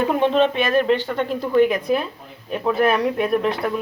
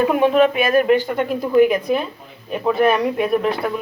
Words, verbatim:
দেখুন বন্ধুরা পেঁয়াজের বেরেস্তাটা কিন্তু হয়ে গেছে। এ পর্যায়ে আমি পেঁয়াজের বেরেস্তাগুলো